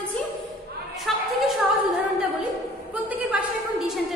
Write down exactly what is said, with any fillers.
সব থেকে সহজ উদাহরণটা বলি, প্রত্যেকের বাসায় এখন ডিশ